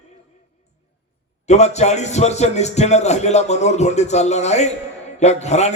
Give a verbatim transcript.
तेव्हा चाळीस वर्ष निष्ठेनं राहिलेला मनोहर धोंडे चालला नाही. या घराने